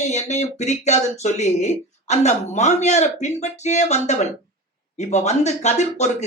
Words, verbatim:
என்னையும் பிரிக்காதுன்னு சொல்லி அந்த மாமியாரை பின்பற்றியே வந்தவள் இப்ப வந்து கதிர் பொறுக்கு